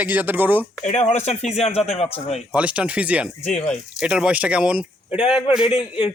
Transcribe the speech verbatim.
কি জাতের গরু? এটা হলস্টাইন ফ্রিজিয়ান জাতের বাচ্চা ভাই। Holstein Friesian? জি ভাই। এটার বয়সটা কেমন? এটা একবার রেডি